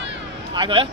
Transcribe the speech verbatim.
嗌佢啊！